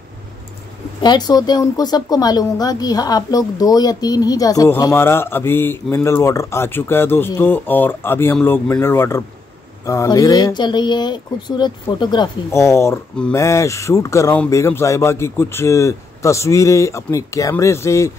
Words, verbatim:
Ads होते हैं उनको सबको मालूम होगा कि आप लोग दो या तीन ही जा सकते हैं। तो हमारा अभी मिनरल वाटर आ चुका है दोस्तों, और अभी हम लोग मिनरल वाटर ले रहे हैं। चल रही है खूबसूरत फोटोग्राफी, और मैं शूट कर रहा हूँ बेगम साहिबा की कुछ तस्वीरें अपने कैमरे से।